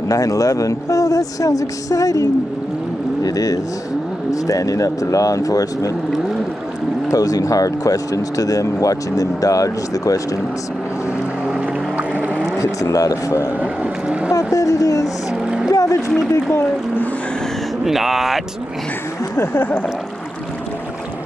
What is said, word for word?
nine eleven. Oh, that sounds exciting. It is. Standing up to law enforcement, posing hard questions to them, watching them dodge the questions. It's a lot of fun. I bet it is. Ravage me, big boy. Not.